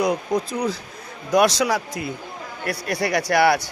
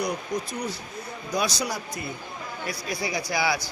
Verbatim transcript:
প্রচুর দর্শনার্থী এসে গেছে আজ।